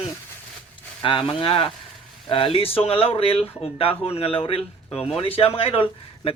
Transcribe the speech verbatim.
uh, mga uh, liso nga laurel ug dahon nga laurel. So mo ni siya mga idol.